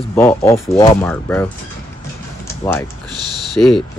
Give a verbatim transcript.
Bought off Walmart, bro. Like shit.